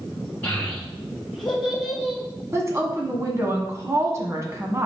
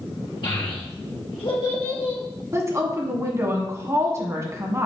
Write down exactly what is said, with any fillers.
Let's open the window and call to her to come up.